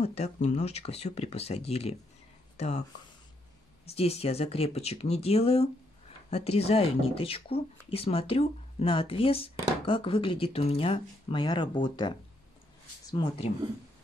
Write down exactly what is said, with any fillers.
Вот так немножечко все припосадили. Так, здесь я закрепочек не делаю. Отрезаю ниточку и смотрю на отвес, как выглядит у меня моя работа. Смотрим.